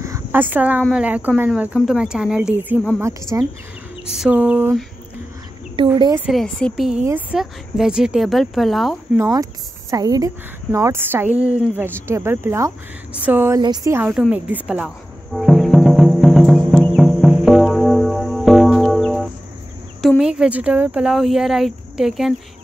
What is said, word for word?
Assalamualaikum and welcome to my channel D Z Mama Kitchen. So today's recipe is vegetable pulao, north side north style vegetable pulao. So let's see how to make this pulao. To make vegetable pulao, here I taken